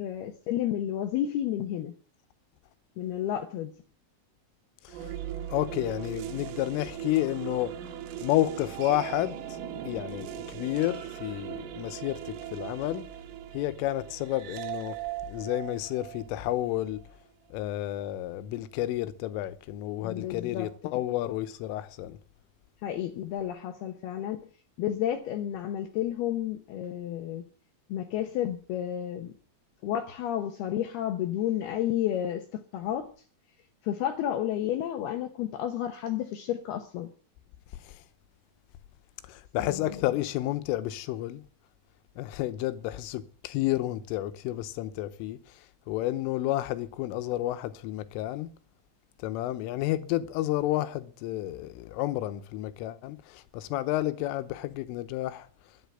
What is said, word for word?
السلم الوظيفي من هنا، من اللقطة دي. اوكي، يعني نقدر نحكي انه موقف واحد يعني كبير في مسيرتك في العمل هي كانت سبب انه زي ما يصير في تحول بالكارير تبعك، انه هذا الكارير يتطور ويصير احسن. حقيقي ده اللي حصل فعلا، بالذات ان عملت لهم مكاسب واضحة وصريحة بدون اي استقطاعات في فترة قليلة، وانا كنت اصغر حد في الشركة اصلا. بحس اكثر اشي ممتع بالشغل جد، بحسه كثير ممتع وكثير بستمتع فيه، هو انه الواحد يكون اصغر واحد في المكان. تمام، يعني هيك جد اصغر واحد عمرا في المكان، بس مع ذلك قاعد بحقق نجاح